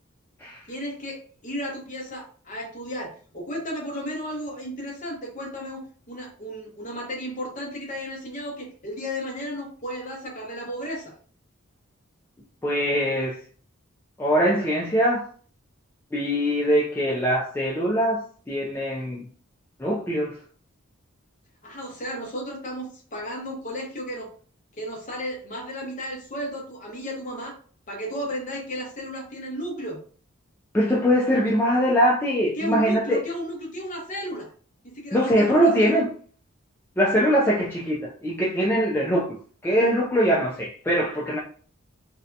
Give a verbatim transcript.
Tienes que ir a tu pieza a estudiar. O cuéntame por lo menos algo interesante, cuéntame una, un, una materia importante que te hayan enseñado que el día de mañana nos pueda sacar de la pobreza. Pues ahora en ciencia vi de que las células tienen núcleos. Ah, o sea, nosotros estamos pagando un colegio que nos, que nos sale más de la mitad del sueldo a, tu, a mí y a tu mamá para que tú aprendáis que las células tienen núcleos. Pero esto puede servir más adelante. ¿Qué Imagínate. Un ¿Qué es un núcleo? ¿Qué es una célula? No sé, pero lo tienen. Las células sé que es chiquita y que tienen el núcleo. ¿Qué es el núcleo? Ya no sé. Pero porque no...